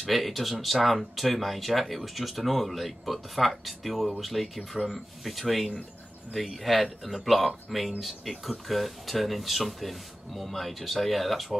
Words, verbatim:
It doesn't sound too major, it was just an oil leak, but the fact the oil was leaking from between the head and the block means it could turn into something more major. So yeah, that's why